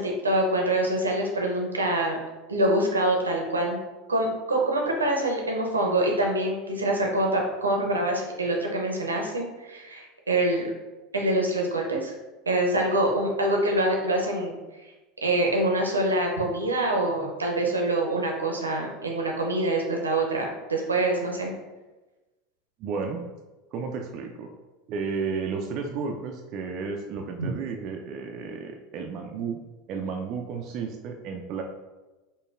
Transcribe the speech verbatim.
TikTok o en redes sociales, pero nunca lo he buscado tal cual. ¿Com co cómo preparas el el mofongo? Y también quisiera saber cómo pa cómo preparabas el otro que mencionaste, el el de los tres golpes. ¿Es algo un algo que lo ha lo hacen, eh, en una sola comida o tal vez solo una cosa en una comida y después la otra después? No sé. Bueno, ¿cómo te explico? Eh, los tres golpes, que es lo que te dije, eh, el mangú. El mangú consiste en